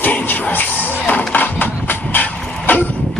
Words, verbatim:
dangerous.